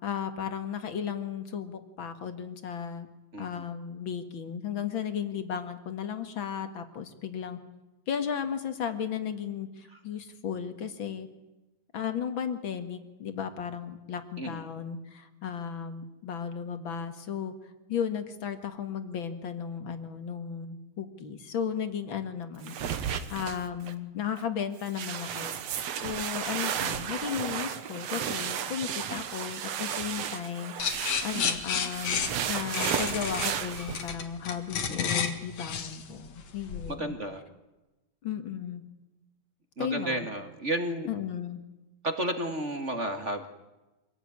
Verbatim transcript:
Ah, parang nakailang subok pa ako dun sa, Mm. um, baking hanggang sa naging libangan ko na lang siya tapos biglang kaya siya masasabi na naging useful kasi, ah, nung pandemic 'di ba parang Mm. lockdown, um, bawal lumabas. So yun nag-start akong magbenta nung ano, nung cookies. So naging ano naman, um, nakakabenta naman ako. So ano siya, naging useful kasi kumikita ako at the same time ano, um, nagagawa ko pa yung parang hobby ko or libangan ko, ayun. Maganda. Mm. Kayo Maganda ba? 'yan, ah. 'Yan Mm. katulad nung mga hob